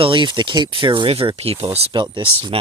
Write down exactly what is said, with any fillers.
I believe the Cape Fear River people spelt this map.